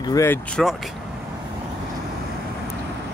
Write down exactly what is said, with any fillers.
Red truck.